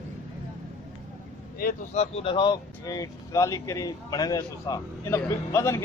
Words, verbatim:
ये तुसा को देखो ट्राली करी बने दे तुसा इन वजन